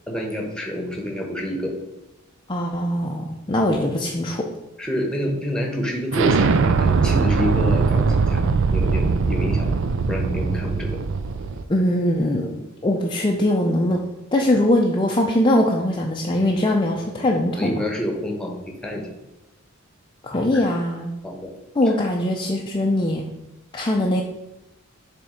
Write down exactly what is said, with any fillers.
那应该不是，我说的应该不是一个，哦，那我就不清楚。是那个那个男主是一个作家，他的妻子是一个钢琴家，你有点有印象吗？不知道你有没有看过这个？嗯，我不确定我能不能，但是如果你给我放片段，我可能会想得起来，因为这样描述太笼统了。里边是有疯狂的，你可以看一下。可以啊，好的，那我感觉其实你看的那